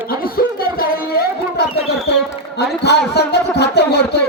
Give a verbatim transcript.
आणि सुंदर जाळी एक गुण प्राप्त करतो आणि खा संघाचं खातं उघडतो.